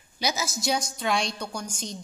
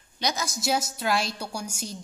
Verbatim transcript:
Let us just try to consider